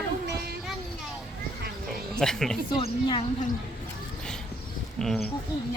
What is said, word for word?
ส่วนยังทาง